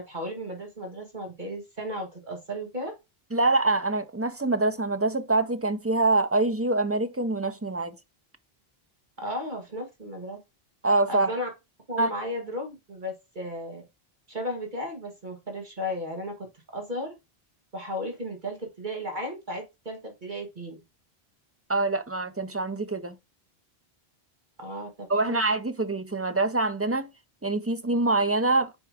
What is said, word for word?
بتحولي من مدرسة لمدرسة ما بتقلي السنة او بتتأثري وكده؟ لا لا، انا نفس المدرسه المدرسه بتاعتي كان فيها اي جي وامريكان وناشونال عادي. اه في نفس المدرسة. اه ف اصل انا حصل آه، معايا دروب بس آه، شبه بتاعك بس مختلف شوية. يعني انا كنت في ازهر وحولت من تالتة ابتدائي لعام، فعدت تالتة ابتدائي دين. اه لا، ما كانش عندي كده. اه طب هو احنا حلو. عادي في ال- في المدرسة عندنا، يعني في سنين معينة